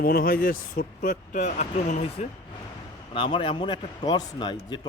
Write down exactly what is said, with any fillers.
মনে হয় যে ছোট্ট একটা আক্রমণ হয়েছে, মানে আমার এমন একটা টর্চ নাই যে